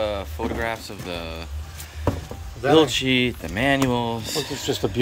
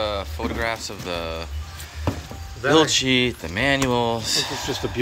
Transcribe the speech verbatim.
Uh, photographs of the build sheet, the manuals. It's just a beautiful